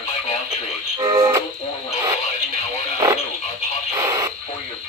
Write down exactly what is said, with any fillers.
Crossroads, or an hour after are possible for your